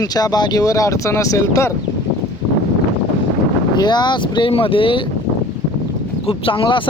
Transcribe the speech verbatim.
तुमच्या बागेवर अडचण असेल तर या स्प्रेमध्ये खूप चांगला